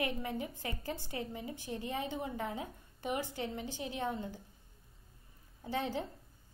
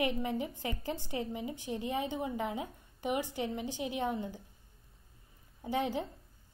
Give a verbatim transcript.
സ്റ്റേറ്റ്മെന്റും second സ്റ്റേറ്റ്മെന്റും ശരിയായതുകൊണ്ടാണ് third statement ശരിയാവുന്നത്. അതായത്